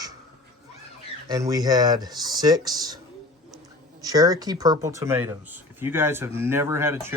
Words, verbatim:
and we had six Cherokee purple tomatoes. If you guys have never had a Cherokee